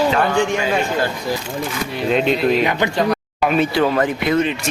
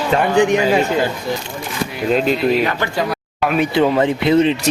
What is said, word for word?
ઝાંઝરિયા છે ready to eat. મિત્રો મારી ફેવરિટ